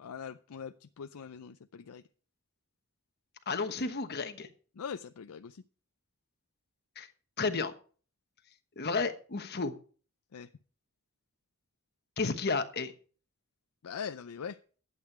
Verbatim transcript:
On a, on a un petit poisson à la maison, il s'appelle Greg. Ah non, c'est vous, Greg. Non, il s'appelle Greg aussi. Très bien. Vrai ou faux? Eh. Qu'est-ce qu'il y a, eh? Bah ouais, non mais ouais.